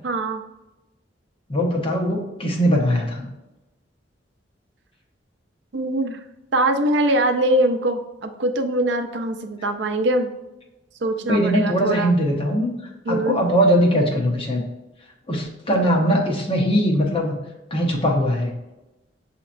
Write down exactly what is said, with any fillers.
हाँ। वो बताओ वो किसने बनवाया था? हम्म, ताजमहल याद नहीं है हमको। अब कुतुब मीनार कहाँ से बता पाएंगे हम। सोचना कोई नहीं, पड़ेगा थोड़ा सा थोड़ा। हिंट दे देता हूँ। आपको हम्म। अब बहुत जल्दी कैच कर लोगे शायद। उसका नाम ना इसमें ही मतलब कहीं छुपा हुआ है।